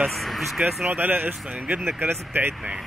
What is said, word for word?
بس مفيش كراسي نقعد عليها قشطه، جبنا الكراسي بتاعتنا يعني.